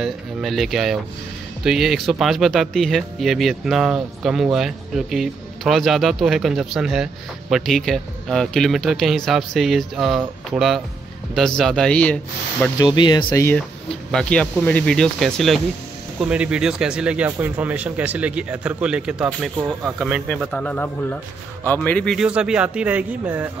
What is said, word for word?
मैं लेके आया हूँ। तो ये एक सौ पाँच बताती है, ये भी इतना कम हुआ है, जो कि थोड़ा ज़्यादा तो है, कंजप्शन है, बट ठीक है। आ, किलोमीटर के हिसाब से ये आ, थोड़ा दस ज़्यादा ही है, बट जो भी है सही है। बाकी आपको मेरी वीडियोस कैसी लगी आपको मेरी वीडियोस कैसी लगी आपको इन्फॉर्मेशन कैसी लगी एथर को लेके, तो आप मेरे को कमेंट में बताना ना भूलना। और मेरी वीडियोस अभी आती रहेगी, मैं